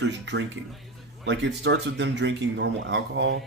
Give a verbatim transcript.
there's drinking. Like, it starts with them drinking normal alcohol,